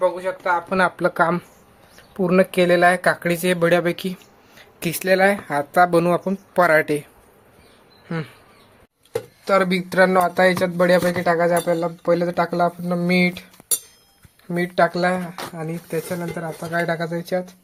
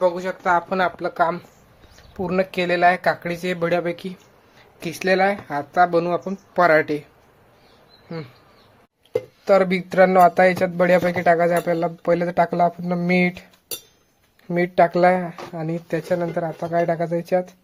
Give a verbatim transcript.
बघू शकता आपण आपलं काम पूर्ण केलेलं आहे. काकडीचे बड्यापैकी किसलेलं आहे. आता बनवू आपण पराठे. तर मित्रांनो आता याच्यात बड्यापैकी टाकायचं आपल्याला. पहिले तर टाकलं आपण मीठ मीठ टाकलं आणि त्याच्यानंतर आता काय टाकायचं याच्यात